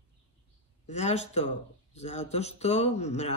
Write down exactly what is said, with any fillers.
Zašto? Zato što